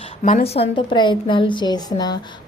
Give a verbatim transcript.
మన సొంత ప్రయత్నాలు చేసిన